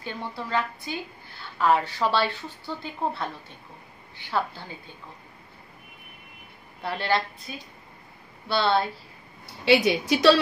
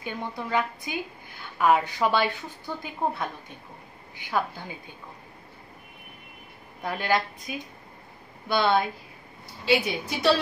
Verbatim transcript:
আজকের মতন রাখছি। আর সবাই সুস্থ থেকো, ভালো থেকো, সাবধানে থেকো। তাহলে রাখছি, বাই। এই যে চিতল